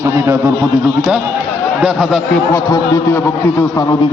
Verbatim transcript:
Metre দৌড় প্রতিযোগিতা। দেখা যাক কে প্রথম, দ্বিতীয় এবং তৃতীয় স্থান অধিকার